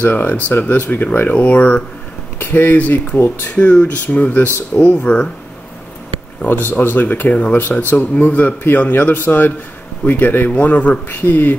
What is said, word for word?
Uh, instead of this, we could write or k is equal to, just move this over. I'll just I'll just leave the k on the other side. So move the p on the other side. We get a one over p